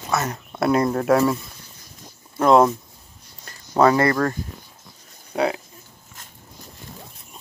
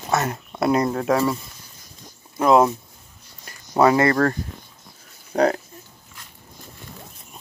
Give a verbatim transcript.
I, I named her Diamond. Um, my neighbor that